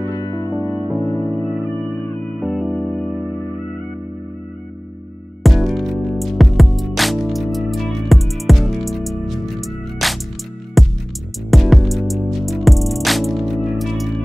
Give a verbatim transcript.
(no speech)